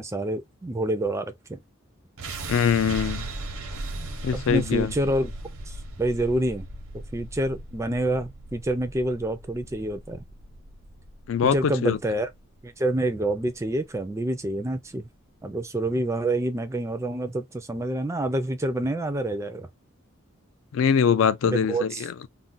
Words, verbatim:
सारे घोड़े दौड़ा रखे। हम्म अपने फ्यूचर और भाई जरूरी है। तो फ्यूचर बनेगा, फ्यूचर में केवल जॉब थोड़ी चाहिए होता है। बहुत फ्यूचर कुछ कब बनता होता है यार, फ्यूचर में एक जॉब भी चाहिए, एक फैमिली भी चाहिए ना अच्छी। अब वो सुरभि वहां रहेगी, मैं कहीं और रहूंगा, तो, तो समझ रहे हैं ना, आधा फ्यूचर बनेगा आधा रह जाएगा। है। नहीं नहीं, वो बात तो मेरे तेरी सही गोल्स है।